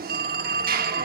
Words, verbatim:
(no speech)